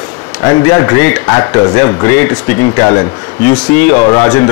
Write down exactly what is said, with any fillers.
and they are great actors. They have great speaking talent. You see uh, Rajendra